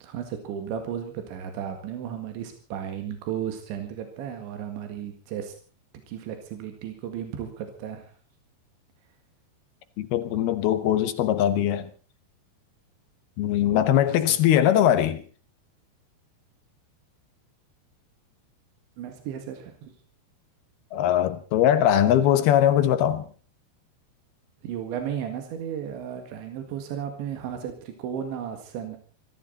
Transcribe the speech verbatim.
हाँ sir, cobra pose भी बताया था आपने, वो हमारी स्पाइन को स्ट्रेंथ करता है और हमारी चेस्ट की फ्लेक्सिबिलिटी को भी इम्प्रूव करता है। ठीक है, तुमने दो पोजेस तो बता दिए। मैथमेटिक्स भी है ना तुम्हारी? मैथ्स भी है सर। अ, तो यार ट्रायंगल पोज के बारे में कुछ बताओ। योगा में ही है ना सर ये ट्रायंगल पोज? सर आपने, हाँ सर, त्रिकोणासन।